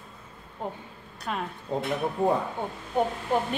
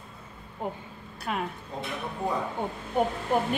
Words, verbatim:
อบค่ะอบแล้วก็คั่วอบอบอบ